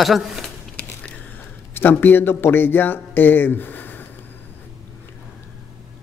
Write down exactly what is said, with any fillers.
casa. Están pidiendo por ella eh,